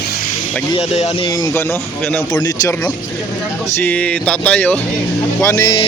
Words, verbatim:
Lagi ada aning ano, kanang furniture no. Si tatay oh. Kuani